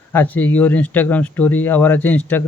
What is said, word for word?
আছে your Instagram story আবার আছে ইনস্টাগ্রাম